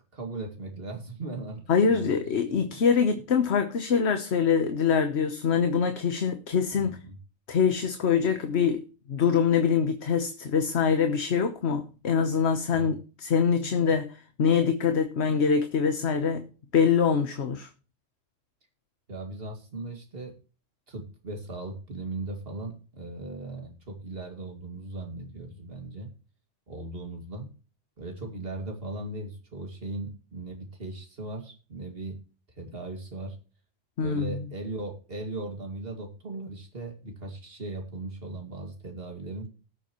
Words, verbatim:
Kabul etmek lazım ben artık. Hayır, e, iki yere gittim, farklı şeyler söylediler diyorsun. Hani buna kesin kesin teşhis koyacak bir durum, ne bileyim, bir test vesaire bir şey yok mu? En azından sen senin için de neye dikkat etmen gerektiği vesaire belli olmuş olur. Ya biz aslında işte tıp ve sağlık biliminde falan eee, çok ileride olduğumuzu zannediyoruz bence. Olduğumuzdan. Böyle çok ileride falan değiliz. Çoğu şeyin ne bir teşhisi var, ne bir tedavisi var. Böyle Hmm. el, yo- el yordamıyla doktorlar işte birkaç kişiye yapılmış olan bazı tedavilerin